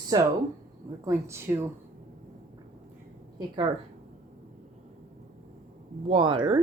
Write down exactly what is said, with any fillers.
So we're going to take our water